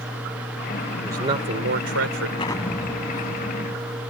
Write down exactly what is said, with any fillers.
There's nothing more treacherous.